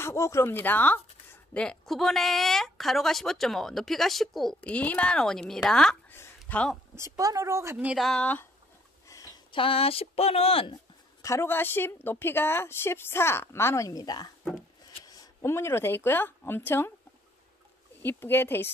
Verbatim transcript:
하고 그럽니다. 네, 구 번에 가로가 십오 점 오, 높이가 십구, 이만 원입니다. 다음 십 번으로 갑니다. 자, 십 번은 가로가 십, 높이가 십사만 원입니다. 원무늬로 되어 있고요. 엄청 이쁘게 되어 있습니다.